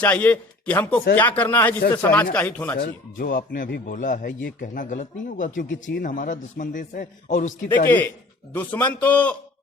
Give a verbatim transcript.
चाहिए कि हमको सर, क्या करना है जिससे समाज का हित होना चाहिए। जो आपने अभी बोला है ये कहना गलत नहीं होगा, क्योंकि चीन हमारा दुश्मन देश है और उसकी देखिए दुश्मन तो